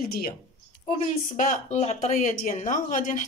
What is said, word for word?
الجلديه. وبالنسبه للعطريه ديالنا غادي